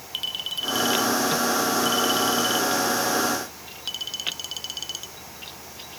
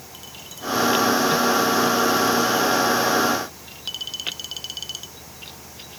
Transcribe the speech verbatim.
(no speech)